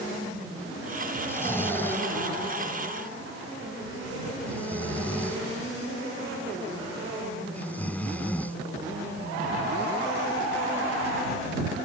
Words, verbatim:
(no speech)